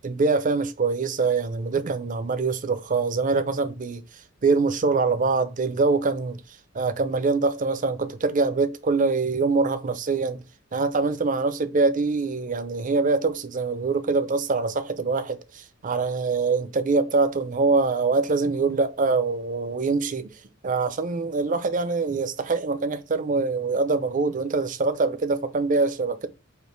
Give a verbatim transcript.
البيئة فيها مش كويسة، يعني المدير كان عمال يصرخ، آه، زمايلك مثلا بي بيرموا الشغل على بعض، الجو كان آه، كان مليان ضغط، مثلا كنت بترجع البيت كل يوم مرهق نفسيا. يعني أنا اتعاملت مع نفس البيئة دي، يعني هي بيئة توكسيك زي ما بيقولوا كده، بتأثر على صحة الواحد، على الإنتاجية بتاعته، إن هو أوقات لازم يقول لأ ويمشي آه، عشان الواحد يعني يستحق مكان يحترمه ويقدر مجهوده. وأنت اشتغلت قبل كده في مكان بيئة شبه كده؟